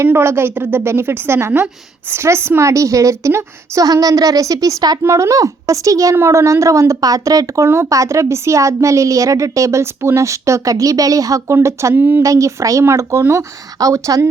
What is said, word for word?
End ಒಳಗೆ ಇದ್ರದ್ದು benefits ನಾನು ಸ್ಟ್ರೆಸ್ ಮಾಡಿ ಹೇಳಿರ್ತೀನಿ. ಸೊ ಹಂಗಂದ್ರೆ ರೆಸಿಪಿ ಸ್ಟಾರ್ಟ್ ಮಾಡೋಣ. ಫಸ್ಟಿಗೆ ಏನು ಮಾಡೋಣ ಅಂದ್ರೆ ಒಂದು ಪಾತ್ರೆ ಇಟ್ಕೊಳ್ಳೋಣ. ಪಾತ್ರೆ ಬಿಸಿ ಆದಮೇಲೆ ಇಲ್ಲಿ ಎರಡು ಟೇಬಲ್ ಸ್ಪೂನ್ ಅಷ್ಟು ಕಡ್ಲಿಬೇಳೆ ಹಾಕ್ಕೊಂಡು ಚಂದಂಗಿ ಫ್ರೈ ಮಾಡ್ಕೊಂಡು ಅವು ಚಂದ